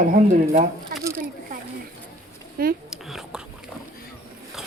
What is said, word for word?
Alhamdulillah.